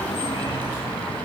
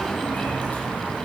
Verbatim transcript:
(no speech)